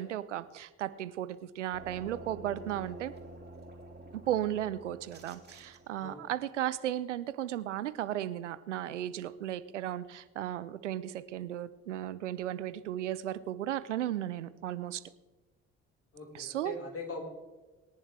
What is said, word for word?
అంటే ఒక thirteen fourteen fifteen ఆ టైంలో కోప్పడుతున్నామంటే పోన్లే అనుకోవచ్చు కదా. అది కాస్త ఏంటంటే కొంచెం బాగానే కవర్ అయింది నా నా ఏజ్లో, like around twenty second twenty one twenty two years వరకు కూడా అట్లనే ఉన్నా నేను ఆల్మోస్ట్. ఓకే. సో అంటే అదే కోపం